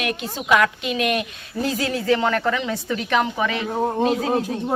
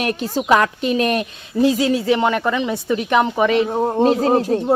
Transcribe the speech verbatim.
কিছু কাঠ কিনে নিজে নিজে মনে করেন মিস্ত্রি কাম করে নিজে নিজে